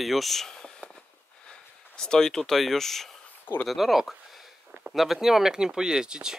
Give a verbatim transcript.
Już stoi tutaj już, kurde, no rok. Nawet nie mam jak nim pojeździć.